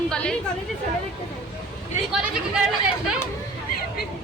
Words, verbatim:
College কলেজে ছেলে দেখতে চাই। কলেজে কি কারণে যাইতে?